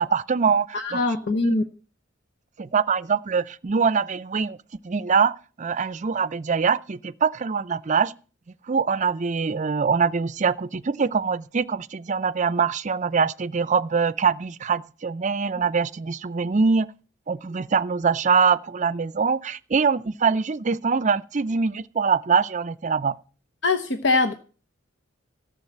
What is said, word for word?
appartement. Donc, Ah oui. c'est ça, par exemple, nous, on avait loué une petite villa euh, un jour à Béjaïa qui était pas très loin de la plage. Du coup, on avait, euh, on avait aussi à côté toutes les commodités. Comme je t'ai dit, on avait un marché, on avait acheté des robes euh, kabyles traditionnelles, on avait acheté des souvenirs, on pouvait faire nos achats pour la maison. Et on- il fallait juste descendre un petit dix minutes pour la plage et on était là-bas. Ah super.